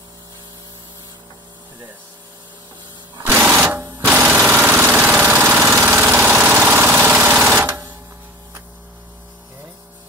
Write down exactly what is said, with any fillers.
to this.